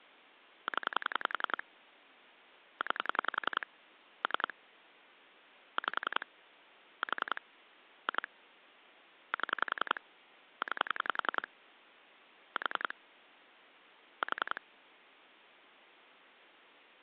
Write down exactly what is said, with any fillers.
(no speech)